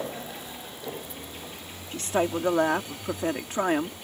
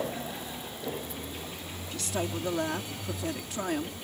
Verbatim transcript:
to stifle the laugh of prophetic triumph.